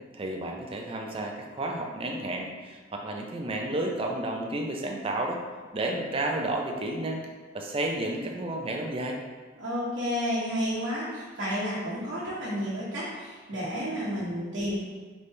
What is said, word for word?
Thì bạn có thể tham gia các khóa học ngắn hạn hoặc là những cái mạng lưới cộng đồng chuyên về sáng tạo đó, để mà trao đổi về kỹ năng và xây dựng các mối quan hệ lâu dài. OK, hay quá. Vậy là cũng có rất là nhiều cái cách để mà mình tìm